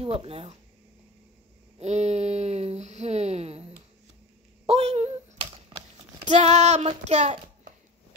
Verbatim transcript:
You up now. Mm-hmm. Boing! Oh my God.